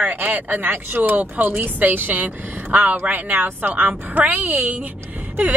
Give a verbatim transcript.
at an actual police station uh, right now. So I'm praying